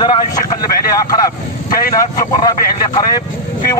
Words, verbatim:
راه غيمشي يقلب عليها قراب. كاين هذا السوق الرابع اللي قريب في